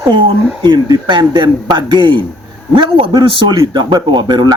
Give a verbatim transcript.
own independent bargain. We are very solid, but we are very